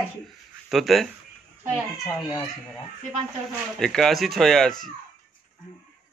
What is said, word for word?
तोते एकाशी छयासी